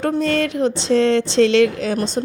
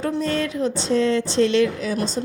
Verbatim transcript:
ছোট মেয়ের হচ্ছে ছেলের মুসলমান